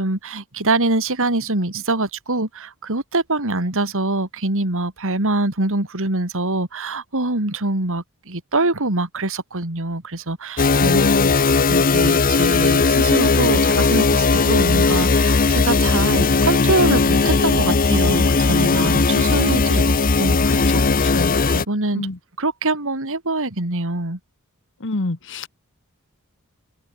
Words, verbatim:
좀 기다리는 시간이 좀 있어 가지고 그 호텔방에 앉아서 괜히 막 발만 동동 구르면서 어 엄청 막 이게 떨고 막 그랬었거든요. 그래서 어 되게 제 스스로도 제가 생각했을 때도 뭔가 제가 잘 컨트롤을 못했던 것 같아요. 그 전에 나를 추스르게 드렸고 그래서 이거는 좀 음. 그렇게 한번 해 봐야겠네요. 음.